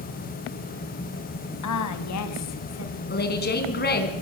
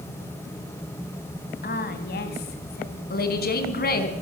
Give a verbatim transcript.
Ah, yes. Lady Jane Grey.